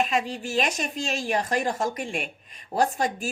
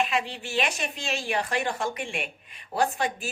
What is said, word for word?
حبيبي يا شفيعي يا خير خلق الله. وصفة جديدة